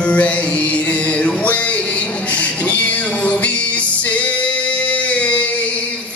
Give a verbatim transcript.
Wait and wait, and you will be saved.